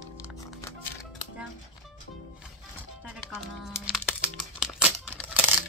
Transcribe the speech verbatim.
じゃん。誰かな。